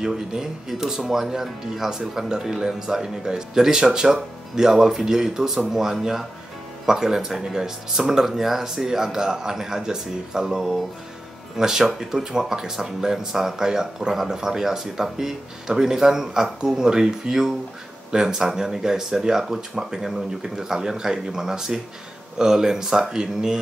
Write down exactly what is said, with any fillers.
Video ini itu semuanya dihasilkan dari lensa ini guys. Jadi shot-shot di awal video itu semuanya pakai lensa ini guys. Sebenarnya sih agak aneh aja sih kalau nge-shot itu cuma pakai satu lensa, kayak kurang ada variasi. Tapi tapi ini kan aku nge-review lensanya nih guys. Jadi aku cuma pengen nunjukin ke kalian kayak gimana sih uh, lensa ini